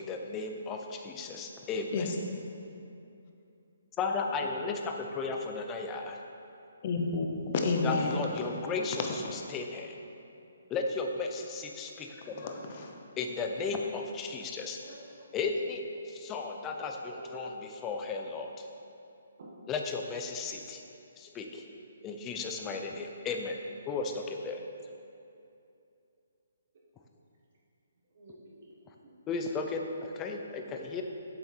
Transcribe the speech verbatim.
in the name of Jesus. Amen. Yes. Father, I lift up a prayer for Nanaya. Amen. Amen. That Lord, your grace will sustain her. Let your mercy seat speak for her. In the name of Jesus. Any sword that has been drawn before her, Lord, let your mercy seat speak. In Jesus' mighty name. Amen. Who was talking there? Who is talking? I can't, I can't hear.